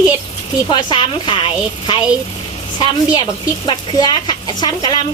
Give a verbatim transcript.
เฮ็ดที่พอซ้ำขายขายซ้ำเบี้ยบักพริกบักเขือซ้ำกะหล่ำ